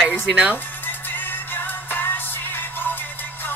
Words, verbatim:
You know?